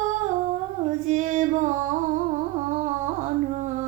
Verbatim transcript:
জীবন